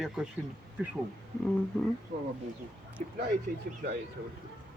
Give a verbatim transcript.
Якось він пішов. Угу. Слава Богу. Чіпляється і чіпляється.